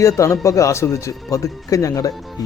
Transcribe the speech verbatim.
തണുപ്പൊക്കെ ആസ്വദിച്ച് പതുക്കെ ഞങ്ങളുടെ